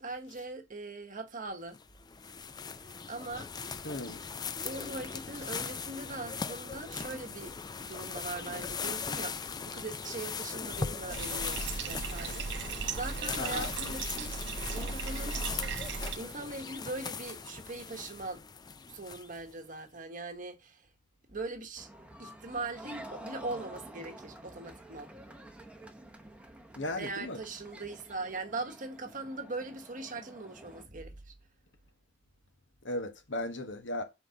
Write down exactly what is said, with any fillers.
bence e, hatalı. Ama hmm. bu hareketin öncesinde de aslında şöyle bir durumda var bence. Diyorsun ya, şehir dışında benim öğrenimim. Zaten hayatındaki insanla ilgili böyle bir şüpheyi taşıman sorun bence zaten. Yani böyle bir ihtimalin bile olmaması gerekir otomatikman. Yani, eğer taşındıysa, yani daha doğrusu senin kafanda böyle bir soru işaretinin oluşmaması gerekir. Evet, bence de. Ya